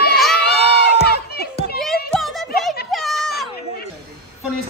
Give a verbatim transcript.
You've got the pink pill! Funniest